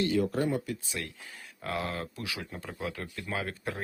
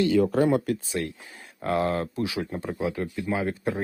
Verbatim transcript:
і окремо під цей. Пишуть, наприклад, під Mavic три